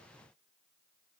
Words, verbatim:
(no speech)